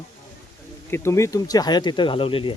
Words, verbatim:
की तुम्ही तुमची हयात इथं घालवलेली आहे.